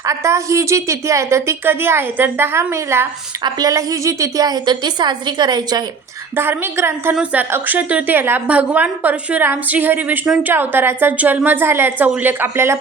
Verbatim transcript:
आता ही जी तिथी आहे तर ती कधी आहे तर दहा मेला आपल्याला ही जी तिथी आहे तर ती साजरी करायची आहे. धार्मिक ग्रंथानुसार अक्षय तृतीयेला भगवान परशुराम श्रीहरी विष्णूंच्या अवताराचा जन्म झाल्याचा उल्लेख आपल्याला